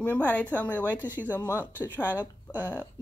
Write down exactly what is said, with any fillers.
Remember how they told me to wait till she's a month to try to uh,